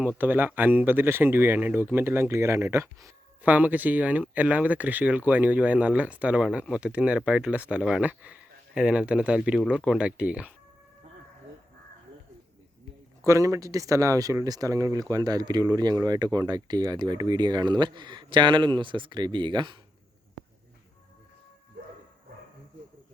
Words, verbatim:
മൊത്ത വില അൻപത് ലക്ഷം രൂപയാണ്. ഡോക്യുമെൻ്റ് എല്ലാം ക്ലിയർ ആണ് കേട്ടോ. ഫാമൊക്കെ ചെയ്യുവാനും എല്ലാവിധ കൃഷികൾക്കും അനുയോജ്യമായ നല്ല സ്ഥലമാണ്. മൊത്തത്തിൽ നിരപ്പായിട്ടുള്ള സ്ഥലമാണ്. അതിനാൽ തന്നെ താല്പര്യമുള്ളവർ കോൺടാക്റ്റ് ചെയ്യുക. കുറഞ്ഞ ബഡ്ജറ്റ് സ്ഥലം ആവശ്യമുള്ള സ്ഥലങ്ങൾ വിൽക്കുവാൻ താല്പര്യമുള്ളവർ ഞങ്ങളുമായിട്ട് കോൺടാക്റ്റ് ചെയ്യുക. ആദ്യമായിട്ട് വീഡിയോ കാണുന്നവർ ചാനലൊന്ന് സബ്സ്ക്രൈബ് ചെയ്യുക.